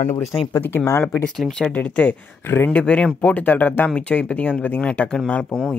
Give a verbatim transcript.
கண்டுபிடிச்சிட்டேன். இப்போதைக்கு மேலே போய்ட்டு ஸ்லிங் ஷாட் எடுத்து ரெண்டு பேரையும் போட்டு தள்ளுறது தான் மிச்சம். இப்போதைக்கு வந்து பார்த்திங்கன்னா டக்குன்னு மேலே போவோம்.